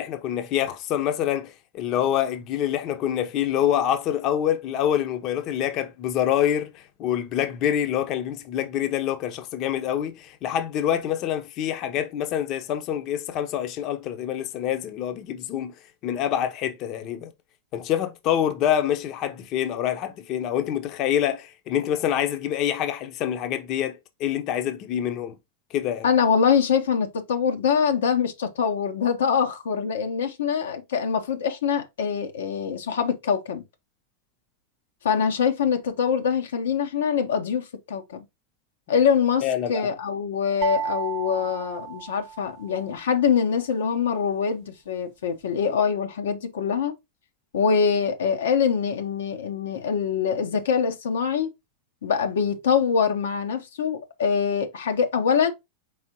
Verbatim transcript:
احنا كنا فيها، خصوصا مثلا اللي هو الجيل اللي احنا كنا فيه، اللي هو عصر اول الاول الموبايلات اللي هي كانت بزراير، والبلاك بيري اللي هو كان اللي بيمسك بلاك بيري ده اللي هو كان شخص جامد قوي. لحد دلوقتي مثلا في حاجات مثلا زي سامسونج اس خمسة وعشرين الترا تقريبا لسه نازل، اللي هو بيجيب زوم من ابعد حتة تقريبا. فانت شايف التطور ده ماشي لحد فين، او رايح لحد فين، او انت متخيلة ان انت مثلا عايزة تجيبي اي حاجة حديثة من الحاجات ديت، ايه اللي انت عايزة تجيبيه منهم كده يعني؟ انا والله شايفه ان التطور ده ده مش تطور، ده تاخر، لان احنا كان المفروض احنا آه، آه، صحاب الكوكب. فانا شايفه ان التطور ده هيخلينا احنا نبقى ضيوف في الكوكب. ايلون ماسك فعلا. او او مش عارفه يعني حد من الناس اللي هم الرواد في في في الاي اي والحاجات دي كلها، وقال ان ان ان ال- الذكاء الاصطناعي بقى بيطور مع نفسه آه، حاجات. اولا